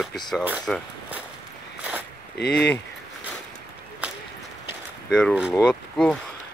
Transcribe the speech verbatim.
Подписался. И беру лодку.